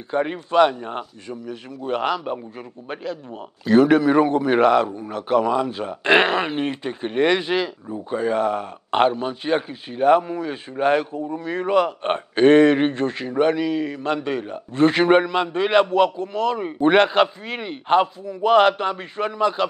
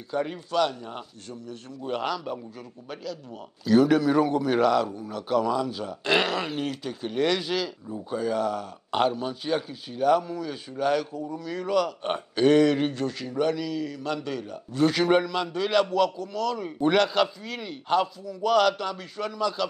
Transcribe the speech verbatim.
Karifanya izo Mwenyezi Mungu yahamba ngujokubalia dua yonde mirongo miraru na kamanza ni tekeleze luka ya harmansia kisilamu yesulahi kurumirwa eri joshindwani Mandela joshindwani Mandela bwa Komori ula kafiri hafungwa hata abishwani makafiri